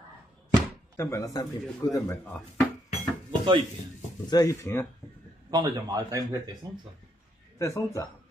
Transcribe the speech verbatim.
再买个三瓶，不够再买啊。我找一瓶。我只要一瓶啊。放了就嘛，再用块再松子。再松子啊？